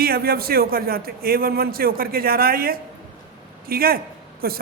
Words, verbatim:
अवयव से होकर जाते ए वन वन से होकर के जा रहा है ये, ठीक है। तो